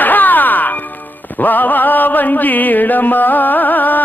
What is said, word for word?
வா வா வஞ்சிடமா